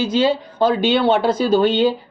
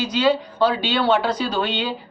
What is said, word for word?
लीजिए और DM water से धोइए।